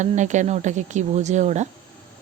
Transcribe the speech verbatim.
জানি না কেন ওটাকে কি বোঝে ওরা।